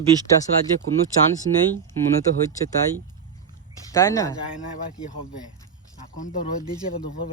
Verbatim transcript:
বৃষ্টি আসার যে কোনো চান্স নেই মনে তো হচ্ছে, তাই তাই না? যায় না, এবার কি হবে? এখন তো রোদ দিয়েছে, এবার দুপুর